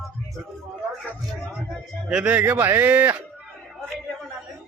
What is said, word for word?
ये देखे भाई